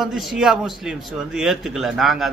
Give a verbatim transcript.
வந்து ஷியா முஸ்லிம்ஸ் வந்து ஏத்துக்கல. நாங்க